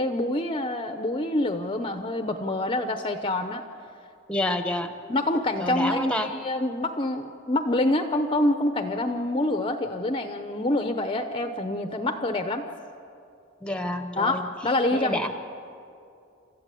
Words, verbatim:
búi búi lửa mà hơi bập mờ đó, người ta xoay tròn đó. Dạ dạ. Nó có một cảnh trong em Bắc Bắc Bling á, có có có một cảnh người ta múa lửa, thì ở dưới này múa lửa như vậy á, em phải nhìn tận mắt cơ đẹp lắm. Dạ. Đó, đó là lý do.